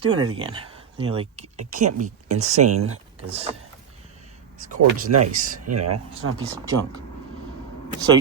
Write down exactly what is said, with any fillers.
doing it again. You know, like, it can't be insane, because this cord's nice, you know. It's not a piece of junk. So